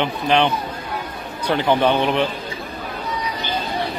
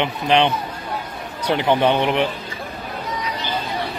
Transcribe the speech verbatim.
Now, starting to calm down a little bit.